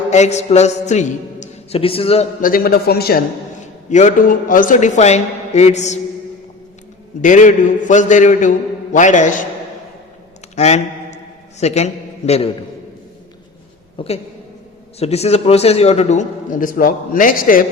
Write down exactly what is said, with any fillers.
x plus three. So this is a nothing but a function. You have to also define its derivative, first derivative y dash and second derivative. Okay, so this is a process you have to do in this block. Next step,